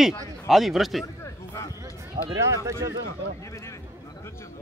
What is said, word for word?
Adi, vršti. Adrian, šta će odvrnuti?